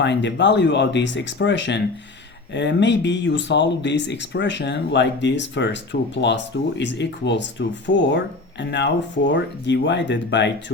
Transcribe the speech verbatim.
find the value of this expression. Uh, maybe you solve this expression like this first. two plus two is equals to four, and now four divided by two